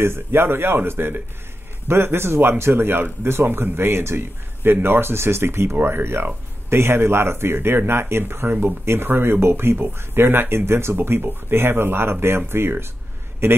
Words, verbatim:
Listen, y'all don't, y'all understand it. But this is what I'm telling y'all. This is what I'm conveying to you. That narcissistic people right here, y'all. They have a lot of fear. They're not impermeable, impermeable people. They're not invincible people. They have a lot of damn fears.